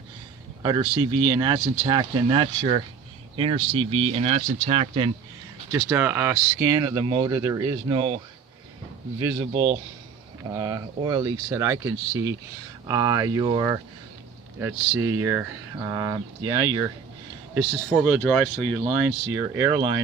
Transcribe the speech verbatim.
outer C V and that's intact, and that's your inner C V and that's intact. And just a, a scan of the motor, there is no visible uh, oil leaks that I can see. Uh, your let's see your uh, yeah your this is four-wheel drive, so your lines, your air lines